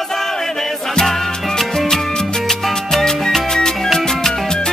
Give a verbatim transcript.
(no speech)